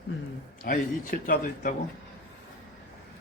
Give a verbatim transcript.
음. 아예 이체자도 있다고?